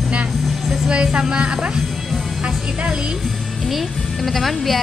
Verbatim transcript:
Nah, sesuai sama apa khas Itali, ini teman-teman biar